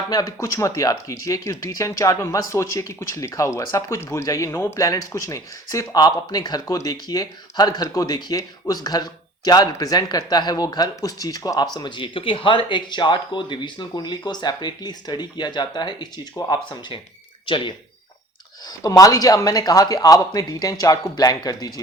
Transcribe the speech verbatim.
में अभी कुछ मत याद कीजिए कि उस डिसेंट चार्ट में मत सोचिए कि कुछ लिखा हुआ है, सब कुछ भूल जाइए, नो प्लैनेट्स कुछ नहीं, सिर्फ आप अपने घर को देखिए, हर घर को देखिए, उस घर क्या रिप्रेजेंट करता है वो घर, उस चीज को आप समझिए, क्योंकि हर एक चार्ट को, डिविजनल कुंडली को सेपरेटली स्टडी किया जाता है, इस चीज को आप समझें। चलिए, तो मान लीजिए अब मैंने कहा कि आप अपने डी टेन चार्ट को ब्लैंक कर दीजिए।